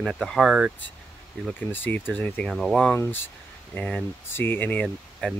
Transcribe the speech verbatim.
at the heart, you're looking to see if there's anything on the lungs and see any ad